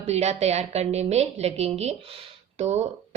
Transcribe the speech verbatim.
पेड़ा तैयार करने में लगेंगी। तो